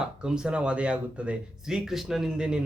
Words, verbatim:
ಕಂಸನ ವಧೆಯಾಗುತ್ತದೆ. ಶ್ರೀಕೃಷ್ಣನಿಂದ